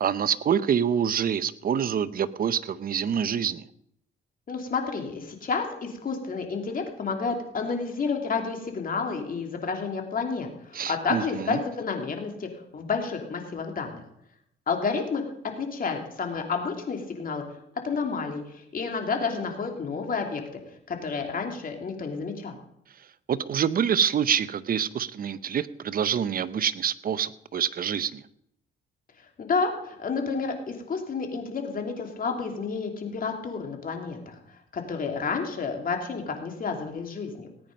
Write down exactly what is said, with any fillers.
А насколько его уже используют для поиска внеземной жизни? Ну смотри, сейчас искусственный интеллект помогает анализировать радиосигналы и изображения планет, а также Угу. искать закономерности в больших массивах данных. Алгоритмы отличают самые обычные сигналы от аномалий и иногда даже находят новые объекты, которые раньше никто не замечал. Вот уже были случаи, когда искусственный интеллект предложил необычный способ поиска жизни? Да, например, искусственный интеллект заметил слабые изменения температуры на планетах, которые раньше вообще никак не связывались с жизнью.